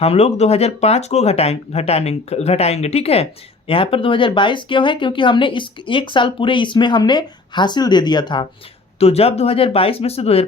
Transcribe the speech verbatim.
हम लोग दो हज़ार पाँच को घटाएंगे घटाने घटाएंगे ठीक है। यहाँ पर दो हज़ार बाईस क्यों है, क्योंकि हमने इस एक साल पूरे इसमें हमने हासिल दे दिया था। तो जब दो हज़ार बाईस में से दो हज़ार